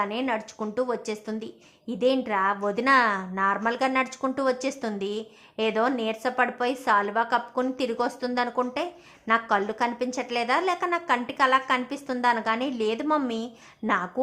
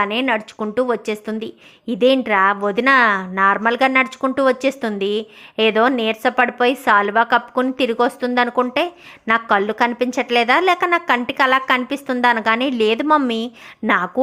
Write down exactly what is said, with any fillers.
అనే నడుచుకుంటూ వచ్చేస్తుంది. ఇదేంట్రా వదిన నార్మల్గా నడుచుకుంటూ వచ్చేస్తుంది, ఏదో నీరస పడిపోయి సాలువా కప్పుకుని తిరిగి వస్తుంది అనుకుంటే నాకు కళ్ళు కనిపించట్లేదా లేక నాకు కంటికి అలా కనిపిస్తుందా అనగానే లేదు మమ్మీ నాకు